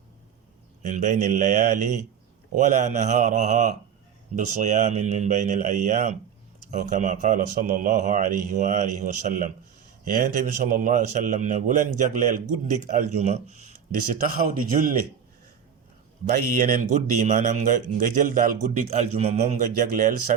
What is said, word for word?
من بين الليالي ولا نهارها بصيام من بين الأيام أو كما قال صلى الله عليه وآله وسلم. Yonent bi sallallahu alayhi wa sallam ne bu leen jagleel guddik aljuma di si taxaw di julli bàyyi yeneen guddi yi, maanaam nga nga jël daal guddik aljuma moom nga jagleel sa